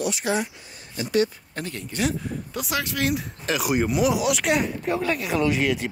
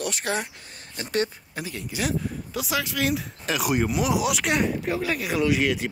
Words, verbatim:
Oscar en Pip en de kindjes, hè? Tot straks, vriend. En goedemorgen, Oscar. Heb je ook lekker gelogeerd hier?